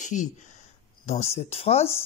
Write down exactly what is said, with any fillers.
écrit dans cette phrase.